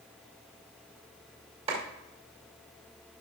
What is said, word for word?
(no speech)